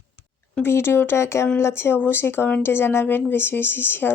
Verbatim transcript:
ভিডিওটা কেমন লাগছে অবশ্যই কমেন্টে জানাবেন, বেশি বেশি শেয়ার